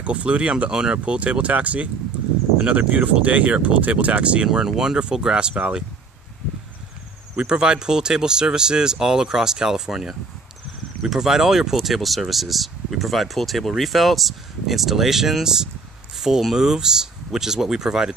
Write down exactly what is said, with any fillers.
Michael Flutie, I'm the owner of Pool Table Taxi. Another beautiful day here at Pool Table Taxi, and we're in wonderful Grass Valley. We provide pool table services all across California. We provide all your pool table services. We provide pool table refills, installations, full moves, which is what we provided